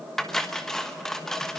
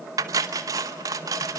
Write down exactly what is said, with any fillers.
(no speech)